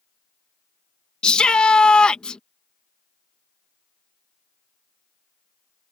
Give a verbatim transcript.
Shit!